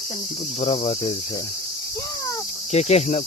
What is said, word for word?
बहुत बड़ा बात है। के के